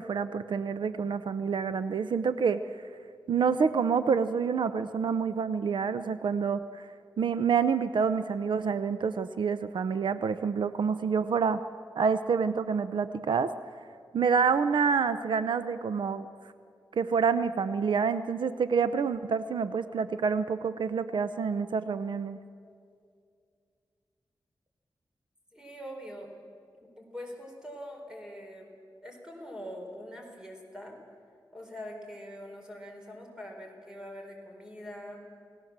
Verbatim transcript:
fuera por tener de que una familia grande. Siento que, no sé cómo, pero soy una persona muy familiar. O sea, cuando me, me han invitado mis amigos a eventos así de su familia, por ejemplo, como si yo fuera a este evento que me platicas, me da unas ganas de como que fueran mi familia. Entonces te quería preguntar si me puedes platicar un poco qué es lo que hacen en esas reuniones. Sí, obvio. Pues justo eh, es como una fiesta, o sea, de que nos organizamos para ver qué va a haber de comida,